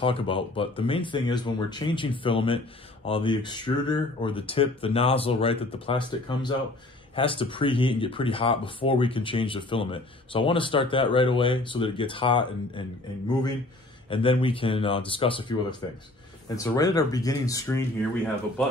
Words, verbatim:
talk about. But the main thing is when we're changing filament, uh, the extruder or the tip, the nozzle, right, that the plastic comes out, has to preheat and get pretty hot before we can change the filament. So I want to start that right away so that it gets hot and, and, and moving, and then we can uh, discuss a few other things. And so right at our beginning screen here, we have a button